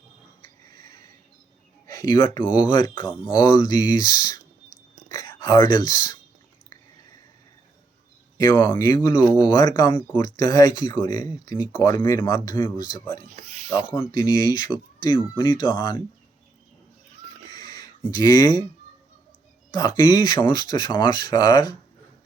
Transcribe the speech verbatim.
You have to overcome all these hurdles এবং এগুলো overcome করতে হয় কী করে তিনি কর্মের মাধ্যমে বুঝতে পারেন। তখন তিনি এই সত্যে উপনীত হন যে তাকেই সমস্ত সমস্যার